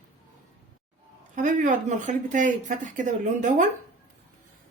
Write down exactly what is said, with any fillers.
حبايبي بعد ما الخليط بتاعي يتفتح كده باللون دون